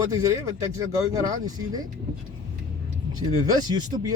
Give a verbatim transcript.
What is it? What text is going around? You see that? See, this used to be